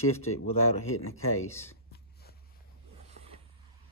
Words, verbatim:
shift it without hitting the case.